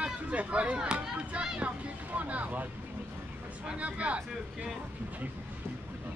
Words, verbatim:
Check, buddy. Check now, kid. Come on now. Let's swing that back.